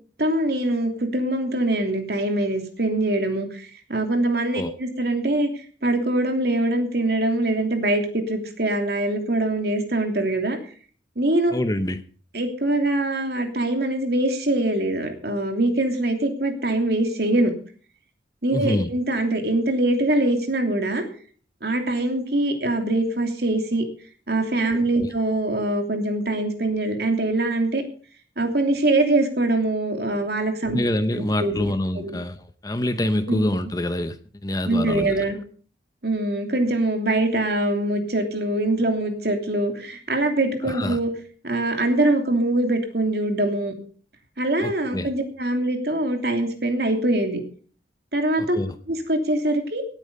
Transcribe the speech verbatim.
మొత్తం నేను కుటుంబంతోనే అండి టైం ఏది స్పెండ్ జేయడము. ఆహ్, కొంతమంది ఏం ఓహ్! చేస్తారంటే పడుకోవడం, లేవడం, తినడం లేదంటే బయటికి ట్రిప్స్‌కి అలా ఎళ్ళిపోవడం జేస్తా ఉంటారు గదా! నేను అవునండి. ఎక్కువగా టైం అనేది వేస్ట్ చేయలేదు. ఆహ్, వీకెండ్స్‌లో అయితే ఎక్కువ టైం వేస్ట్ చెయ్యను. నేను హుహు. ఎంత అంటే ఎంత లేట్‌గా లేచినా గూడా ఆ టైంకి ఆహ్, బ్రేక్‌ఫాస్ట్ చేసి ఆహ్, ఓకే. ఫ్యామిలీతో ఆహ్, కొంచెం టైమ్ స్పెండ్ జేయాలి. అంటే ఎలా అంటే ఆహ్, కొన్ని షేర్ చేసుకోవడము ఆహ్, వాళ్ళకి అదే గదండీ! సంబంధించిన షేర్ మాటలు మనం చేసుకోవడం. ఇంకా ఫ్యామిలీ టైమ్ ఎక్కువగా హ్మ్. ఉంటది గదా! శని, ఉంటది ఆదివారాల గదా! గదా! హ్మ్. కొంచెము బయట ముచ్చట్లు, ఇంట్లో ముచ్చట్లు అలా ఆహా! పెట్టుకుంటూ ఆహ్, అందరం ఒక మూవీ పెట్టుకొని జూడడము. అలా ఓకే. కొంచెం ఫ్యామిలీతో టైమ్ స్పెండ్ అయిపోయేది. తర్వాత ఓహో! ఆఫీస్‌కొచ్చేసరికి